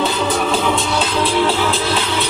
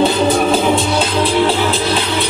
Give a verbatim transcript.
(no speech)